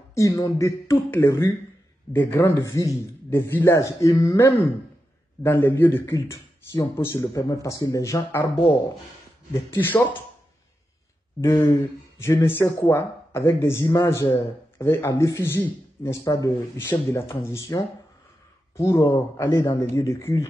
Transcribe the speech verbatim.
inondé toutes les rues des grandes villes, des villages et même dans les lieux de culte, si on peut se le permettre, parce que les gens arborent des t-shirts de je ne sais quoi, avec des images avec, à l'effigie, n'est-ce pas, de, du chef de la transition, pour euh, aller dans les lieux de culte